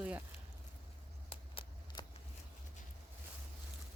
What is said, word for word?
เลยอะ